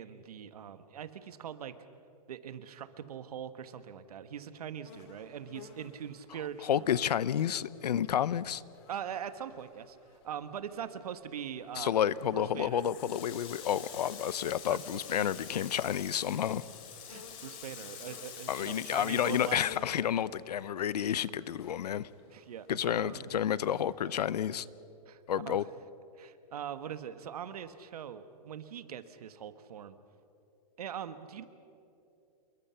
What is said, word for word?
in the, um, I think he's called like the Indestructible Hulk or something like that. He's a Chinese dude, right? And he's into spiritual. Hulk is Chinese in comics? Uh, at some point, yes. Um, but it's not supposed to be. Uh, so like, hold up, hold up, hold up, hold up, wait, wait, wait. Oh, I was about to say, I thought Bruce Banner became Chinese somehow. Bruce Banner. I mean, you, I mean, you don't, you know, I mean, you don't know what the gamma radiation could do to him, man. Yeah. Could turn, turn him into the Hulk or Chinese, or both. Uh, what is it? So Amadeus Cho, when he gets his Hulk form, um, do you